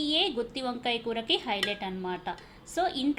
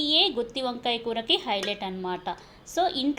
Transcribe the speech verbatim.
ఏ గుత్తి వంకాయ కూరకి హైలైట్ అన్నమాట. సో ఇంట్లో